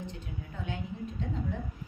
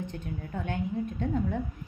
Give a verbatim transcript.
വെച്ചിട്ടുണ്ട് കേട്ടോ. ലൈനിങ് ഇട്ടിട്ട് നമ്മൾ